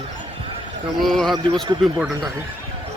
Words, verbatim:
त्यामुळं हा दिवस खूप इम्पॉर्टंट आहे.